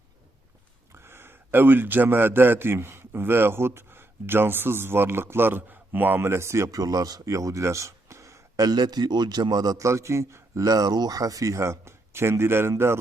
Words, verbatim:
Evil cemadati veyahut cansız varlıklar muamelesi yapıyorlar Yahudiler. Elleti o cemadatlar ki la ruha fiha, kendilerinde